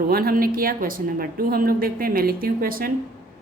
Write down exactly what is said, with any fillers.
One हमने किया, question number two हम लोग देखते हैं। मैं लिखती हूँ क्वेश्चन।